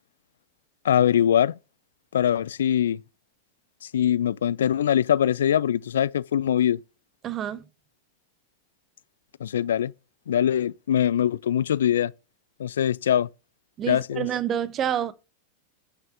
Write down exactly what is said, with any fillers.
a averiguar para ver si, si me pueden tener una lista para ese día, porque tú sabes que es full movido. Ajá. Entonces, dale, dale, me, me gustó mucho tu idea. Entonces, chao. Listo, Gracias. Fernando, chao.